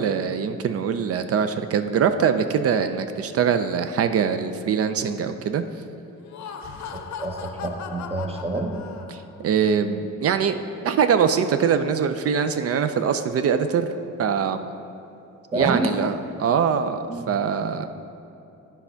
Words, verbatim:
آه، يمكن نقول تبع شركات. جربت قبل كده انك تشتغل حاجة الفريلانسنج او كده؟ للأسف لأ، ممكن أشتغل. آه، يعني حاجة بسيطة كده بالنسبة للفريلانسنج، لان انا في الاصل فيديو اديتور. ف يعني فعلا. لا اه ف